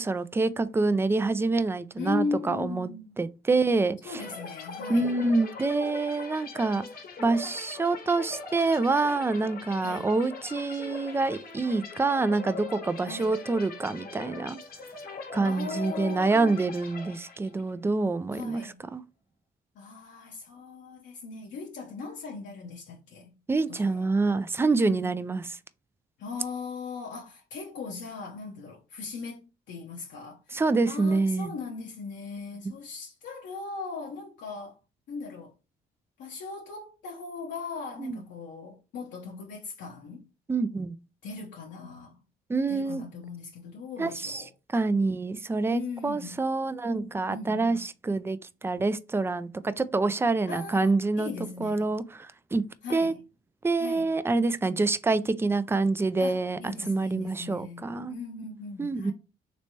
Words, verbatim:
そろ計画練り始めないとうーなとか思っん。てて、そうですね、うーはい。ん、で、なんか場所としては、なんかお家がいいか、なんかどこか場所を取るかみたいなあ感じで悩んでるんですけど、どう思あ、いはい。ますか？ああ、そうですね。ゆいちゃんって何歳になるんでしたっけ？ゆいちゃん来年。はさんじゅうになります。あーあ、結構じゃあ、なんてだろう、節目って言いますか？そうですああ、そね。うなんですね。そしたら、なんか、なんだろう、場所を取った方が、なんかうん。こう、もっと特別感うんうん。出るかな、う出るかなっん、て思うんですけど、どう確でしょかに、そう。うれこん、そなんかうん。新しくできたレストランとか、ちょっとおしゃれあな感じあ、いいでのとすね。ころ行ってっはい。はい。て、あれですかね、女子会的な感じあ、でいいです、集まいいですりましょうね。か。うんうんうん。うんうん。はい。